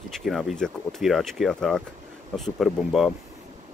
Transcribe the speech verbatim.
Tičky navíc jako otvíráčky a tak. No super bomba.